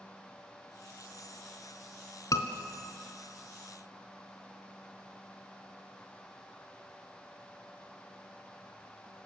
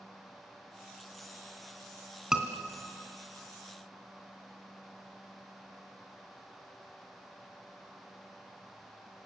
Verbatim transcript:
(no speech)